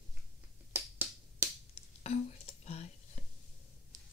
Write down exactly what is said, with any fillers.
are worth five.